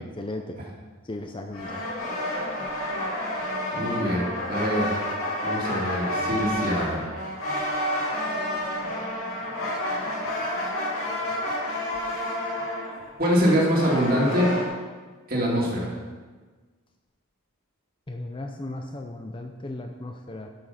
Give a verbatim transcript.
Excelente, sigue sabiendo. Muy bien, ahora vamos a ver ciencia. ¿Cuál es el gas más abundante en la atmósfera? El gas más abundante en la atmósfera.